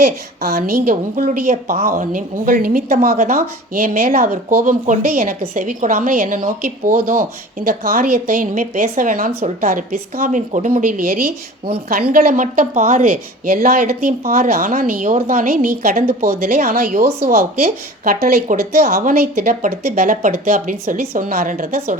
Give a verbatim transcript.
நீங்கள் உங்களுடைய பா உங்கள் நிமித்தமாக தான் என் மேலே அவர் கோபம் கொண்டு எனக்கு செவி கொடாமல் என்னை நோக்கி போதும், இந்த காரியத்தை இனிமேல் பேச வேணான்னு சொல்லிட்டாரு. பிஸ்காவின் கொடுமுடியில் ஏறி உன் கண்களை மட்டும் பாரு, எல்லா இடத்தையும் பாரு, ஆனால் நீ யோர்தானை நீ கடந்து போவதில்லை, ஆனால் யோசுவாவுக்கு கட்டளை கொடுத்து அவனை திடப்படுத்தி பலப்படுத்து அப்படின்னு சொல்லி சொன்னாருன்றதை சொல்